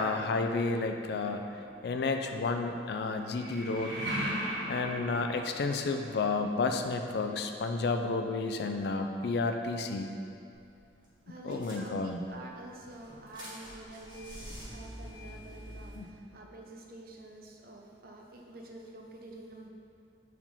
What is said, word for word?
uh, highway like uh, N H one uh, G T road and uh, extensive uh, bus networks, Punjab Roadways and uh, P R T C. Oh my god. that also I know that this is not available in the uh, metro stations of uh, i- which is located in the